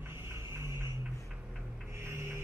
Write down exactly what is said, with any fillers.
(no speech)